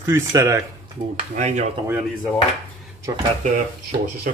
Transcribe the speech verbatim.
fűszerek, ú, megnyaltam, olyan íze van, csak hát uh, sós.